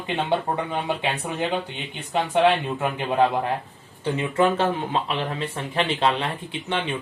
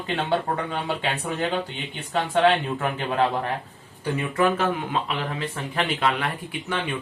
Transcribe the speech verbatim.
के number proton का number cancel हो जाएगा, तो ये किसका आंसर है, न्यूट्रॉन के बराबर है। तो न्यूट्रॉन का अगर हमें संख्या निकालना है कि कितना न्यूट्रॉन